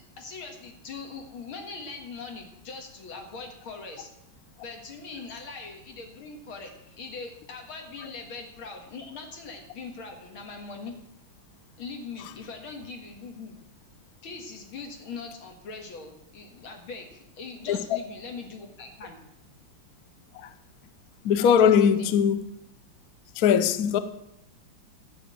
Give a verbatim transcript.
seriously, to many lend money just to avoid quarrels. But to me, in Alayo, it they bring quarrel. It they avoid being labeled proud. Nothing like being proud. Now my money, leave me. If I don't give you, leave me. Peace is built not on pressure. I beg. Just leave me. Let me do what I can. Before running into stress. Because